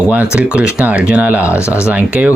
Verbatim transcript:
भगवान श्रीकृष्ण अर्जुनाला सांख्ययोग